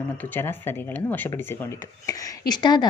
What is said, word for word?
ಮತ್ತು ಚರಾಸ್ತರಿಗಳನ್ನು ವಶಪಡಿಸಿಕೊಂಡಿತು. ಇಷ್ಟಾದ